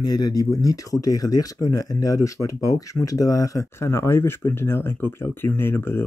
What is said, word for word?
Kinderen die niet goed tegen licht kunnen en daardoor zwarte balkjes moeten dragen, ga naar iWish punt n l en koop jouw criminele bril.